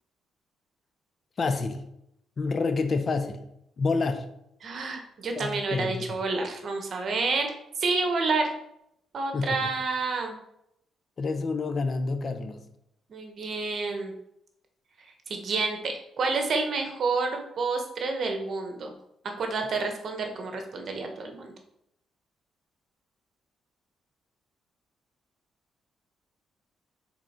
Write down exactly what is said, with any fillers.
Fácil, requete fácil. Volar. Yo también hubiera dicho volar. Vamos a ver. Sí, volar. Otra. Tres uno ganando Carlos. Muy bien. Siguiente. ¿Cuál es el mejor postre del mundo? Acuérdate de responder como respondería todo el mundo.